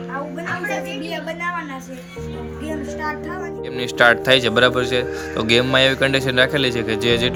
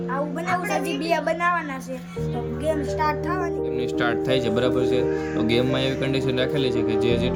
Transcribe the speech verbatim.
આવું બનાવું છે જે બે બનાવવાના છે તો ગેમ સ્ટાર્ટ થવાની એમની સ્ટાર્ટ થાય છે બરાબર છે તો ગેમમાં એવી કન્ડિશન રાખેલી છે કે જે